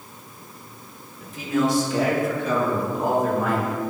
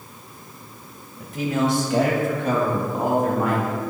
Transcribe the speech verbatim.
The females scattered for cover with all their might.